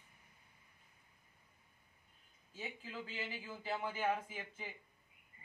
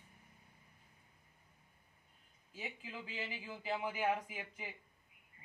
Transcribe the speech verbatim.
एक किलो बियाणे घेऊन त्यामध्ये आरसीएफचे